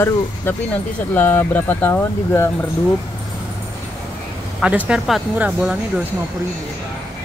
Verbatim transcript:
baru, tapi nanti setelah berapa tahun juga meredup. Ada spare part murah, bolanya dua ratus lima puluh ribu.